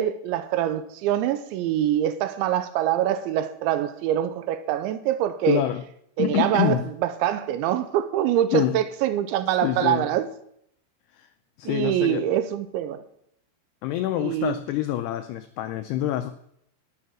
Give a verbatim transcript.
las traducciones y estas malas palabras si las traducieron correctamente, porque Claro. tenía ba- bastante, ¿no? Mucho Mm, texto y muchas malas Sí, sí. palabras. Sí, no Y sé. es un tema. A mí no me gustan las Y pelis dobladas en España. Siento que las